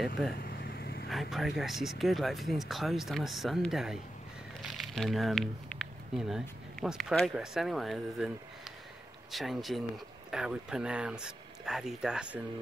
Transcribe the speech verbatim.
But our progress is good. Like, everything's closed on a Sunday, and um, you know, what's progress anyway, other than changing how we pronounce Adidas and